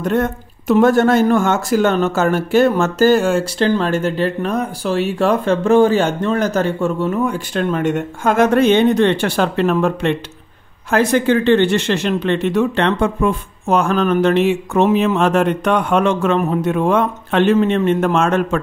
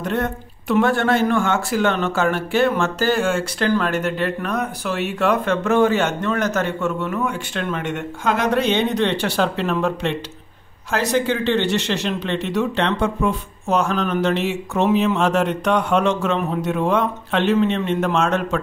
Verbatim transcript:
ಆದರೆ ತುಂಬ ಜನ ಇನ್ನೂ ಹಾಕ್ಸಿಲ್ಲ ಅನ್ನೋ ಕಾರಣಕ್ಕೆ ಮತ್ತೆ ಎಕ್ಸ್ಟೆಂಡ್ ಮಾಡಿದೆ ಡೇಟ್ನ. ಸೊ ಈಗ ಫೆಬ್ರವರಿ ಹದಿನೇಳನೇ ತಾರೀಕುವರೆಗೂ ಎಕ್ಸ್ಟೆಂಡ್ ಮಾಡಿದೆ. ಹಾಗಾದರೆ ಏನಿದು H S R P number plate? High security registration plate. ಇದು ಟ್ಯಾಂಪರ್ ಪ್ರೂಫ್ ವಾಹನ ನೋಂದಣಿ ಕ್ರೋಮಿಯಂ ಆಧಾರಿತ ಹಾಲೋಗ್ರಾಮ್ ಹೊಂದಿರುವ ಅಲ್ಯೂಮಿನಿಯಂನಿಂದ ಮಾಡಲ್ಪಟ್ಟ